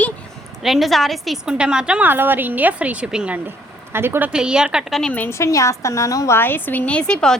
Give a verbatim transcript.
రెండు సారీస్ తీసుకుంటే మాత్రం all over India free shipping అండి. అది కూడా క్లియర్ కట్గా నేను మెన్షన్ చేస్తున్నాను, వాయిస్ వినేసి పర్చేస్